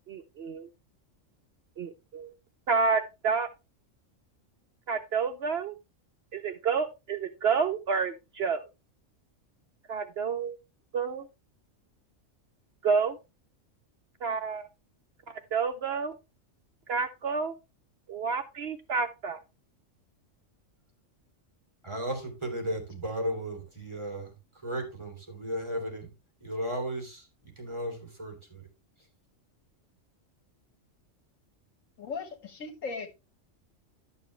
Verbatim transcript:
Mm-mm. Mm-mm. Cardo- Cardozo? Is it go? Is it go or Joe? Cardozo? Go? Car- Cardozo? Caco? Wapi? Sasa? I also put it at the bottom of the uh, curriculum, so we'll have it in. You'll always, you can always refer to it. What she said?